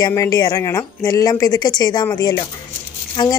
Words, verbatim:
ചെയ്യാൻ വേണ്ടി ഇറങ്ങണം. എല്ലാം പിതുക്കെ ചെയ്താൽ മതിയല്ലോ. അങ്ങനെ